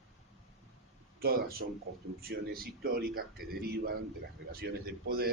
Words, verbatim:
Todas son construcciones históricas que derivan de las relaciones de poder